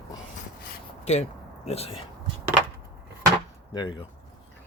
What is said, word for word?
Okay, let's see. There you go.